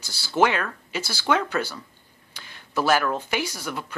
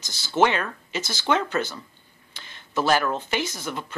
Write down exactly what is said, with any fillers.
It's a square, it's a square prism. The lateral faces of a prism